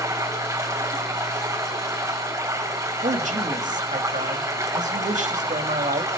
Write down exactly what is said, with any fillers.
"Oh, genius!" I cried. "As you wish to spare my life.